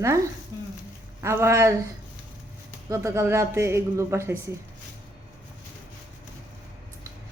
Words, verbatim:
না আবার গতকাল রাতে এগুলো পাঠাইছি।